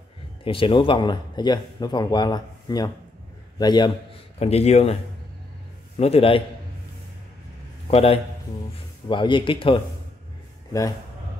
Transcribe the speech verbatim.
thì mình sẽ nối vòng này, thấy chưa, nối vòng qua là nhau ra dâm. Còn dây dương này nối từ đây qua đây vào dây kích thôi, đây